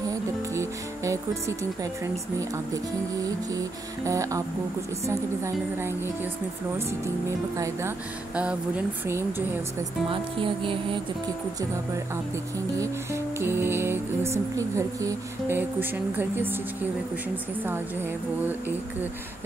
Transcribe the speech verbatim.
है। जबकि कुछ सीटिंग पैटर्न्स में आप देखेंगे कि आपको कुछ इस तरह के डिज़ाइन नज़र आएंगे कि उसमें फ्लोर सीटिंग में बाकायदा वुडन फ्रेम जो है उसका इस्तेमाल किया गया है। जबकि कुछ जगह पर आप देखेंगे कि सिंपली घर के कुशन घर के स्टिच किए हुए कुशन्स के साथ जो है वो एक